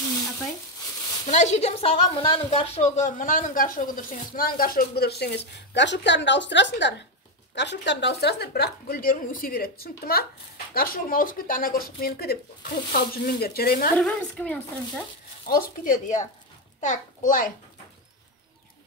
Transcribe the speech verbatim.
апай. Мына жерде мысалға мынаның горшогы, мынаның горшогы дұрыс емес, мынаның горшогы дұрыс емес. Горшоктарыңды ауыстырасыңдар. Горшоктарыңды ауыстырасыңдар, бірақ гүлдерің өсе береді. Түсінікті ма? Горшогым ауысып кетті, ана горшок менікі деп қылып салып жүрмеңдер. Жарай ма? Бір-біріміздікімен ауыстырамыз, а? Ауысып кетеді, иә. Так, былай.